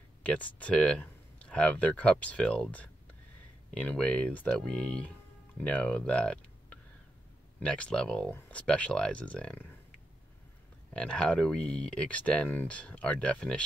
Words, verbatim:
gets to have their cups filled in ways that we know that Next Level specializes in. And how do we extend our definition